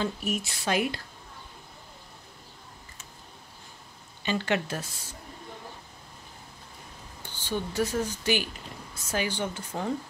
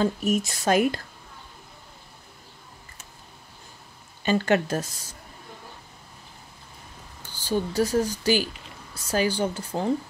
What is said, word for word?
on each side and cut this. So this is the size of the phone.